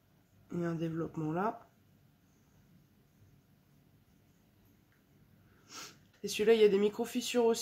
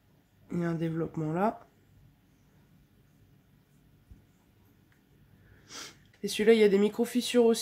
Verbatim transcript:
et un développement là. Et celui-là, il y a des micro-fissures aussi.